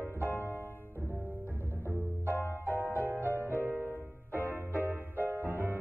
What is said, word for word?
(no speech)